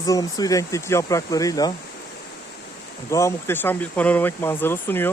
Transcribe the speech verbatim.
Kızılımsı renkteki yapraklarıyla doğa muhteşem bir panoramik manzara sunuyor.